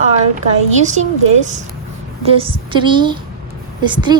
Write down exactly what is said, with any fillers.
archive using this this three this three